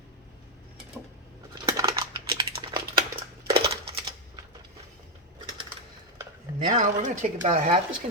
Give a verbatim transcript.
Now we're going to take about half this container